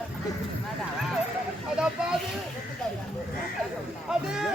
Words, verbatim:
அடா பாவி அடே